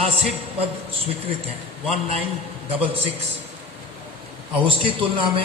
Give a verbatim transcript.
acid पद स्वीकृत है वन नाइन डबल सिक्स और उसकी तुलना में